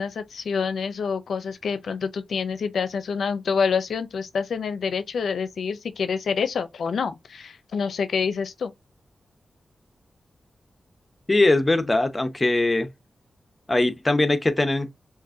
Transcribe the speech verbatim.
unas acciones o cosas que de pronto tú tienes y te haces una autoevaluación, tú estás en el derecho de decidir si quieres ser eso o no. No sé qué dices tú. Sí, es verdad, aunque ahí también hay que tener